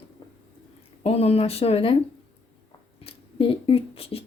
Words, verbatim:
Onunla şöyle bir üç